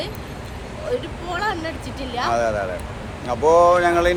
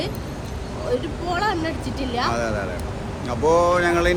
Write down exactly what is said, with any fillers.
ഒരു പോളം അടിച്ചിട്ടില്ല. അതെ അതെ അതെ. അപ്പോൾ ഞങ്ങൾ